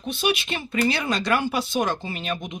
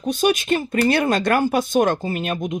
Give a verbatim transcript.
Кусочки примерно грамм по сорок у меня будут